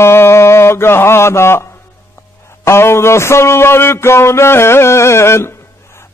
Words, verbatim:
ناگهانا او رسول الكونين